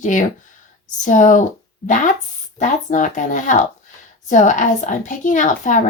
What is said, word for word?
do. So that's, that's not going to help. So as I'm picking out fabric,